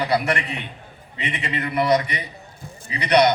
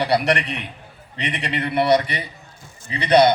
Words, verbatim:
అందరికీ వేదిక మీద ఉన్న వారికి వివిధ